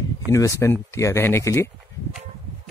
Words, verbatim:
investment या रहने के लिए